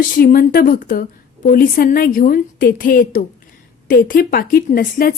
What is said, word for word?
श्रीमंत भक्त पोलिसांना घेऊन तेथे येतो. तेथे पाकिट नसल्याचे